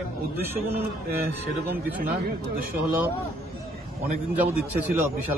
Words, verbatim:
উদ্দেশ্য কোনো সেরকম কিছু না, উদ্দেশ্য হলো অনেকদিন যাবত ইচ্ছে ছিল বিশাল